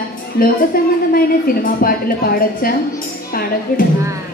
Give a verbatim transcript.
లోక సంబంధమైన సినిమా పాటలు పాడొచ్చా? పాడకూడదు.